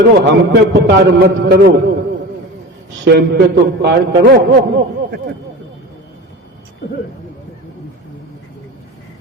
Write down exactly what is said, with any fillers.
करो, हम पे पुकार मत करो, स्वयं पे तो पुकार करो।